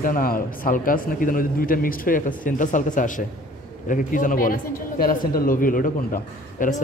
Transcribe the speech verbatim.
এটা না সালকাস নাকি জানো দুইটা মিক্সড হয়ে একটা সেন্ট্রাল সালকাসে আসে, এটাকে কি জানো বলে প্যারাসেন্টাল লোবিউল, ওটা কোনটা?